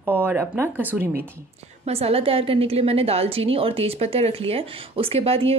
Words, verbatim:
और अपना कसूरी मेथी। मसाला तैयार करने के लिए मैंने दालचीनी और तेज़पत्ता रख लिया है। उसके बाद ये